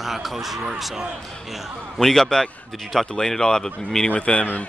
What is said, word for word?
how coaches work, so yeah. When you got back, did you talk to Lane at all? Have a meeting with him? Or